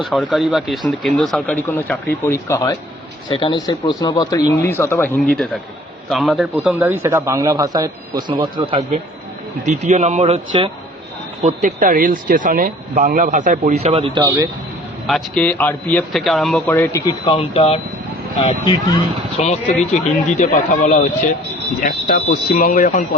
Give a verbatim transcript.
সরকারি বা কেন্দ্র সরকারি কোনো চাকরির পরীক্ষা হয় সেখানে সেই প্রশ্নপত্র ইংলিশ অথবা হিন্দিতে থাকে। তো আমাদের প্রথম দাবি সেটা বাংলা ভাষায় প্রশ্নপত্র থাকবে। দ্বিতীয় নম্বর হচ্ছে প্রত্যেকটা রেল স্টেশনে বাংলা ভাষায় পরিষেবা দিতে হবে। আজকে আরপিএফ থেকে আরম্ভ করে টিকিট কাউন্টার, টিটি, সমস্ত কিছু হিন্দিতে কথা বলা হচ্ছে। একটা পশ্চিমবঙ্গে যখন